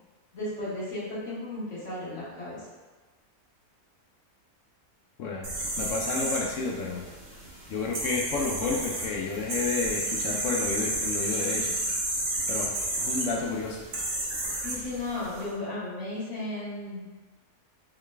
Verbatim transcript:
después de cierto tiempo me empieza a doler la cabeza. Bueno, me pasa algo parecido, pero yo creo que es por los golpes que yo dejé de escuchar por el oído, el oído derecho. Pero es un dato curioso. Sí, sí, no, yo, a mí me dicen